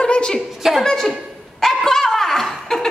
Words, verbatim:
Sorvete! Quer sorvete? É cola!